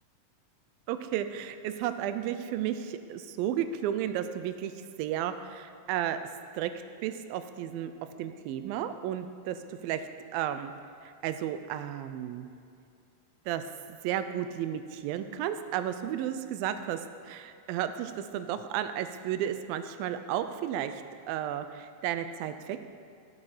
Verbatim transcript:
Okay, es hat eigentlich für mich so geklungen, dass du wirklich sehr, äh, strikt bist auf diesem auf dem Thema und dass du vielleicht, ähm also, ähm, das sehr gut limitieren kannst. Aber so wie du es gesagt hast, hört sich das dann doch an, als würde es manchmal auch vielleicht, äh, deine Zeit wegnehmen.